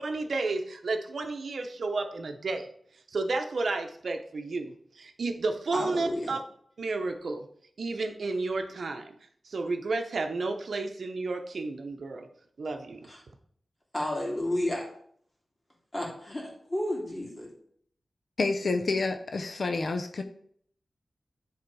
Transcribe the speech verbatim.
twenty days, let twenty years show up in a day. So that's what I expect for you. If the fullness of miracle, even in your time. So regrets have no place in your kingdom, girl. Love you. Hallelujah. Oh, Jesus. Hey, Cynthia. It's funny. I was